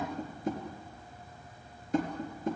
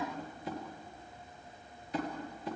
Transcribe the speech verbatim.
(no speech)